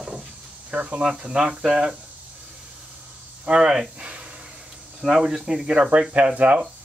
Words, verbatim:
Careful not to knock that. Alright, so now we just need to get our brake pads out.